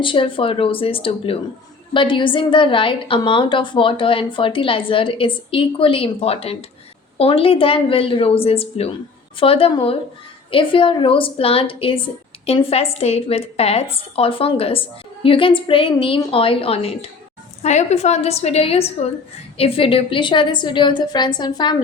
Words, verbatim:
Essential for roses to bloom. But using the right amount of water and fertilizer is equally important. Only then will roses bloom. Furthermore, if your rose plant is infested with pests or fungus, you can spray neem oil on it. I hope you found this video useful. If you do, please share this video with your friends and family.